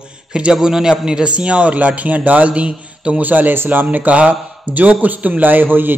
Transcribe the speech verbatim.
फिर जब उन्होंने अपनी रस्सियां और लाठियां डाल दी तो मूसा अलैहिस्सलाम ने कहा, जो कुछ तुम लाए हो ये